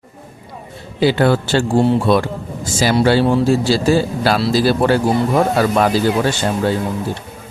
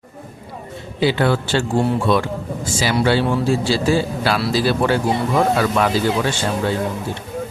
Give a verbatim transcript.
এটা হচ্ছে গুমঘর। শ্যামরাই মন্দির যেতে ডান দিকে পড়ে গুমঘর আর বাঁ দিকে পড়ে শ্যামরাই মন্দির।